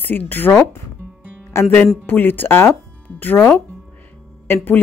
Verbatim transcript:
see, drop and then pull it up, drop and pull